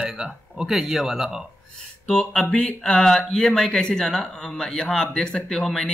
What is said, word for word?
जाएगा। ओके, ये वाला। तो अभी आ, ये मैं कैसे जाना, यहाँ आप देख सकते हो मैंने